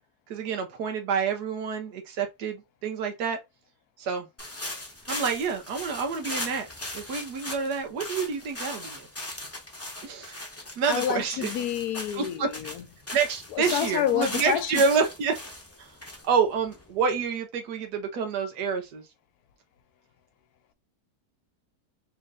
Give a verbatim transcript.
because again, appointed by everyone, accepted, things like that. So I'm like, yeah, I wanna I wanna be in that. If we we can go to that, what year do you think that'll be in? Another I like question. To be... next this so year. Look, next question? year. Look, yeah. Oh, um, what year you think we get to become those heiresses?